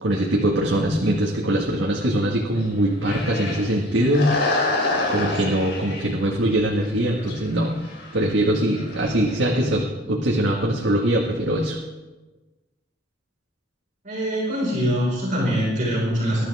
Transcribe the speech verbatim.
con ese tipo de personas, mientras que con las personas que son así como muy parcas en ese sentido, como que no, como que no me fluye la energía, entonces no, prefiero si, así sea que esté obsesionado con astrología, prefiero eso. Eh, coincido, yo también creo mucho en las